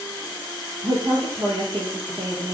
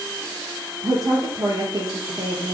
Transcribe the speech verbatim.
Hotel Victoria faces the Bay of